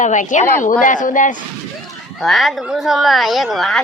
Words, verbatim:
ભાઈ કેમ આમ ઉદાસ ઉદાસ વાત પૂછો માં એક વાત